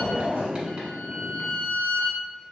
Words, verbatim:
(no speech)